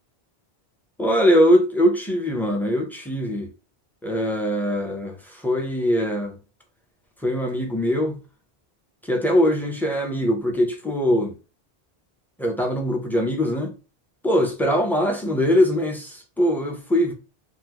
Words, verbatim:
Olha, eu, eu tive, mano, eu tive. É, foi, é, foi um amigo meu que até hoje a gente é amigo, porque, tipo, eu tava num grupo de amigos, né? Pô, eu esperava o máximo deles, mas, pô, eu fui.